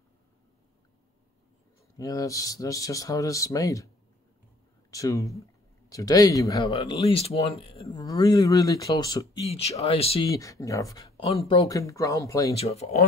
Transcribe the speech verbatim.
Yeah, that's that's just how it is made. To today you have at least one really, really close to each I C, and you have unbroken ground planes, you have on